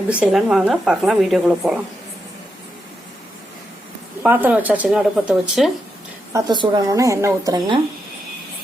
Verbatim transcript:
எப்படி செய்யலான்னு வாங்க பார்க்கலாம். வீடியோக்குள்ள போகலாம். பாத்திரம் வச்சாச்சுங்க. அடுப்பத்தை வச்சு பாத்திரம் சூடானோன்னா எண்ணெய் ஊற்றுறேங்க.